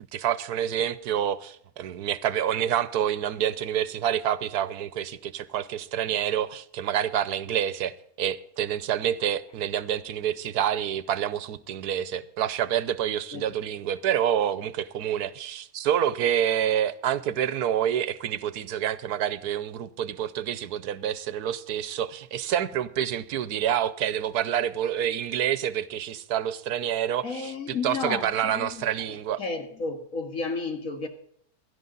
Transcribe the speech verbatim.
Ti faccio un esempio, ehm, mi è capi- ogni tanto in ambienti universitari capita comunque sì che c'è qualche straniero che magari parla inglese e tendenzialmente negli ambienti universitari parliamo tutti inglese. Lascia perdere, poi io ho studiato lingue, però comunque è comune. Solo che anche per noi, e quindi ipotizzo che anche magari per un gruppo di portoghesi potrebbe essere lo stesso, è sempre un peso in più dire ah ok, devo parlare po- eh, inglese perché ci sta lo straniero, Eh, piuttosto che no, parlare la nostra lingua. certo, ovviamente, ovviamente.